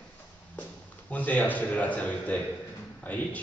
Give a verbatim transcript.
Unde e accelerația lui T? Aici.